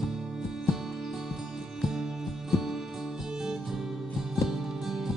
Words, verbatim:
(no speech)